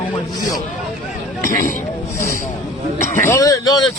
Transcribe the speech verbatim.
How much is it?